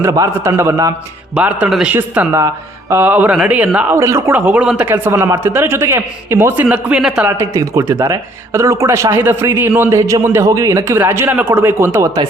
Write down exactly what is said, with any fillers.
ಅಂದರೆ ಭಾರತ ತಂಡವನ್ನು, ಭಾರತ ತಂಡದ ಶಿಸ್ತನ್ನು, ಅವರ ನಡೆಯನ್ನು ಅವರೆಲ್ಲರೂ ಕೂಡ ಹೊಗಳುವಂಥ ಕೆಲಸವನ್ನು ಮಾಡ್ತಿದ್ದಾರೆ. ಜೊತೆಗೆ ಈ ಮೊಹಸಿನ್ ನಖ್ವಿಯನ್ನೇ ತಲಾಟೆಗೆ ತೆಗೆದುಕೊಳ್ತಿದ್ದಾರೆ. ಅದರಲ್ಲೂ ಕೂಡ ಶಾಹಿದ್ ಅಫ್ರಿದಿ ಇನ್ನೊಂದು ಹೆಜ್ಜೆ ಮುಂದೆ ಹೋಗಿ ನಖ್ವಿ ರಾಜೀನಾಮೆ ಕೊಡಬೇಕು ಅಂತ ಒತ್ತಾಯಿಸಿದ್ದಾರೆ.